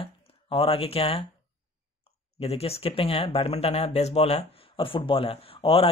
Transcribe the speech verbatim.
और आगे क्या है, ये देखिए स्किपिंग है, बैडमिंटन है, बेसबॉल है और फुटबॉल है। और